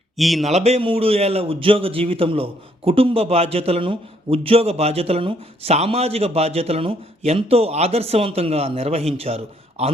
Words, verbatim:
ఈ నలభై మూడు ఏళ్ల ఉద్యోగ జీవితంలో కుటుంబ బాధ్యతలను, ఉద్యోగ బాధ్యతలను, సామాజిక బాధ్యతలను ఎంతో ఆదర్శవంతంగా నిర్వహించారు.